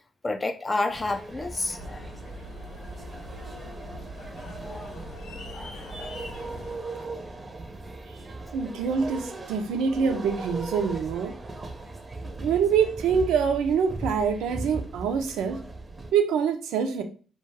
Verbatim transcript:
protect our happiness? Guilt is definitely a big reason, you know. When we think, uh, you know, prioritizing ourselves, we call it selfish.